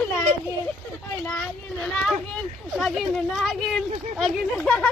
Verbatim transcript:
Nagin, ay nagin, nagin, nagin, nagin, nagin, nagin.